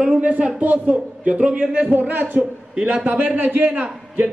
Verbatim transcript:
El lunes al pozo y otro viernes borracho y la taberna llena y el